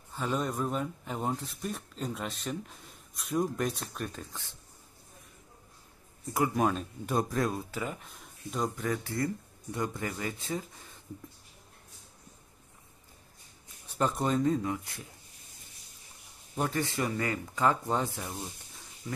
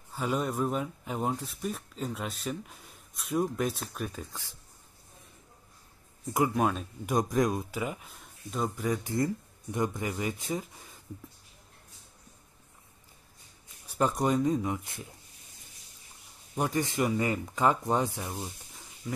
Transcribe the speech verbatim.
Hello everyone, I want to speak in Russian few basic greetings. Good morning, Доброе утро, Добрый день, Добрый вечер, Спокойной ночи. What is your name? Как вас зовут?